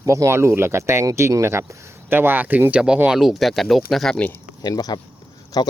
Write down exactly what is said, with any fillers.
บ่ฮอลูกแล้วก็แต่งกิ่งนะครับแต่ว่าถึงจะบ่ฮอลูกแต่กระดกนะครับนี่เห็นป่ะครับเขา